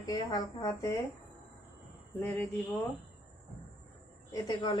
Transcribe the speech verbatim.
হালকা হাতে নেড়ে দিব। এতে করে